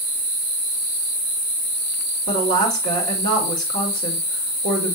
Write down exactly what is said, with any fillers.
But Alaska, and not Wisconsin, bore the